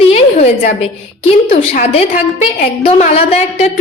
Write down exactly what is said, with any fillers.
দিয়েই হয়ে যাবে, কিন্তু স্বাদে থাকবে একদম আলাদা একটা